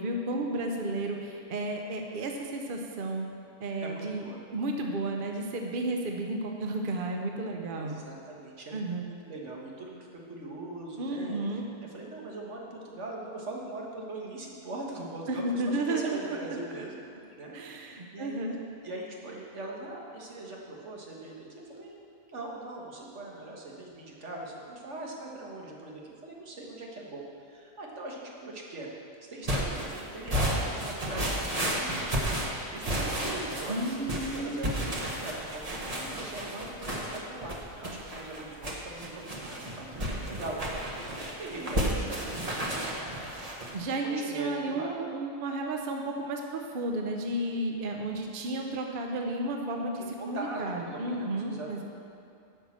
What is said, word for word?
viu, como brasileiro, eh eh, essa sensação, É eh, muito boa. de muito boa, né, de ser bem recebido em qualquer lugar, é muito legal. Exatamente, é Aham. muito legal e todo mundo fica curioso, né. Aí eu Uhum. falei: "Não, mas eu moro em Portugal", quando eu falo que eu moro em Portugal ninguém se importa com Portugal, as pessoas só quer saber do Brasil mesmo, né. E aí Aham. e aí, tipo, aí ela: "Ah, mas você já provou a cerveja?" Eu falei: "Não, não, não sei qual é a melhor cerveja, me indicaram, assim", a gente fala: "Ah, você vai pra onde depois daqui?" Eu falei: "Não sei, onde é que é bom?" "Ah, que tal a gente ir pra Boticário, você tem Instagram?" Tenho. Hum. Já iniciou ali um uma relação um pouco mais profunda, né, de eh, onde tinham trocado ali uma forma de Um se contato, comunicar. pelo menos, Uhum, exa exato.